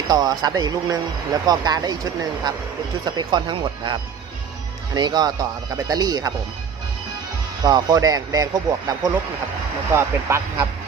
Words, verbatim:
ต่อซับได้อีกลูกนึงแล้วก็การได้อีกชุดหนึ่งครับเป็นชุดสเปคคอนทั้งหมดนะครับอันนี้ก็ต่อกับแบตเตอรี่ครับผมก็โคแดงแดงโคบวกดำโคลบนะครับแล้วก็เป็นปลั๊กครับ